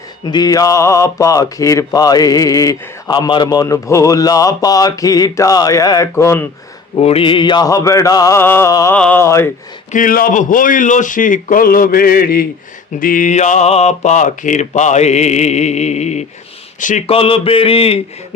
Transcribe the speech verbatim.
দিয়া পাখির পায়ে আমার মন ভোলা পাখিটা এখন উড়িয়া বেড়ায় কি লাভ হইল শিকল বেড়ি দিয়া পাখির পায়ে শিকল বেড়ি